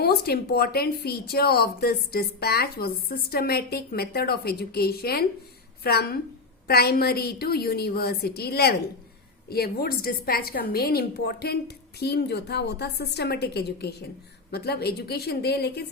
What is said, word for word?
Most important feature of this dispatch was a systematic method of education from primary to university level. ये woods dispatch का main important theme जो था वो था systematic education, मतलब education दे लेके